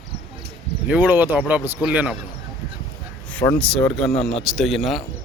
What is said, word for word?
నువ్వు కూడా పోతావు అప్పుడప్పుడు స్కూల్ లేనప్పుడు. ఫ్రెండ్స్ ఎవరికైనా నచ్చితే